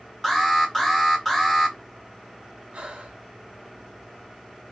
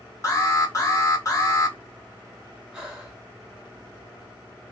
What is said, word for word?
(no speech)